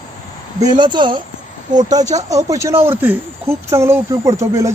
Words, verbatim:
बेलाचा पोटाच्या अपचनावरती खूप चांगला उपयोग पडतो. बेला